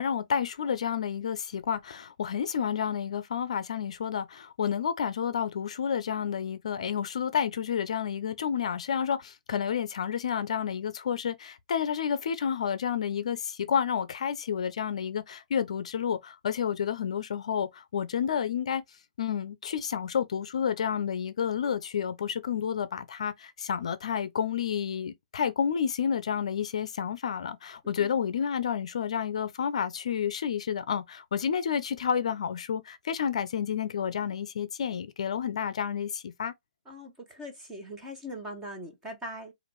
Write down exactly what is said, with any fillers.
让我带书的这样的一个习惯，我很喜欢这样的一个方法。像你说的，我能够感受得到读书的这样的一个，诶，我书都带出去的这样的一个重量。虽然说可能有点强制性的这样的一个措施，但是它是一个非常好的这样的一个习惯，让我开启我的这样的一个阅读之路。而且我觉得很多时候，我真的应该，嗯，去享受读书的这样的一个乐趣，而不是更多的把它想得太功利太功利心的这样的一些想法了。我觉得我一定会按照你说的这样一个方法去试一试的，嗯。我今天就会去挑一本好书，非常感谢你今天给我这样的一些建议，给了我很大的这样的启发。哦，不客气，很开心能帮到你，拜拜。